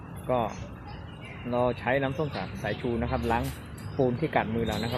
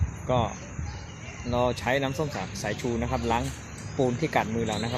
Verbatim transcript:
ก็เราใช้น้ำส้มสายชูนะครับล้างปูนที่กัดมือเรานะครับ